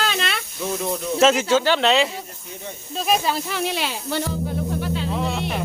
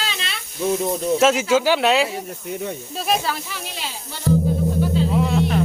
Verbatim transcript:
นะดูดูดูเจ้าสิจุดน้ำไหนดูแค่สองช่องนี่แหละเหมือนโอมกับลุงพลป้าแตน